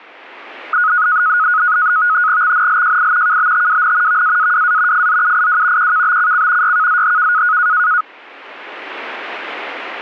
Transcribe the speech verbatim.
(no speech)